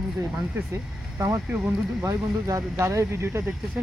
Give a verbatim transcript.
অনুযায়ী ভাঙতেছে। তো আমার প্রিয় বন্ধু ভাই বন্ধু যারা এই ভিডিওটা দেখতেছেন